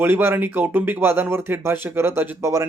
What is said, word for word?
गोळीबार आणि कौटुंबिक वादांवर थेट भाष्य करत अजित पवारांनी